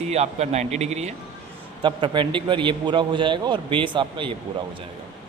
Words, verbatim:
ये आपका ninety degree है, तब परपेंडिकुलर ये पूरा हो जाएगा और बेस आपका ये पूरा हो जाएगा।